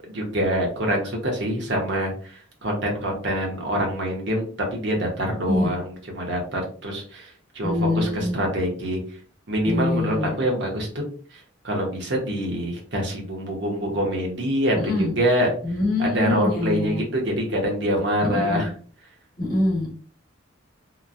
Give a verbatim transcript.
Juga kurang suka sih sama konten-konten orang main game tapi dia datar Iya. doang, cuma datar terus cuma fokus ke Hmm, strategi. Minimal iya, menurut iya. aku yang bagus tuh kalau bisa dikasih bumbu-bumbu komedi atau Mm-mm. juga ada Hmm, role ya, playnya ya. gitu jadi kadang dia marah. Mm-mm. Mm-mm.